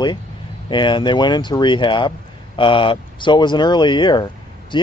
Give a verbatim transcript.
and they went into rehab. Uh, so it was an early year.